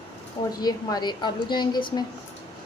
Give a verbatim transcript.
और ये हमारे आलू जाएंगे इसमें।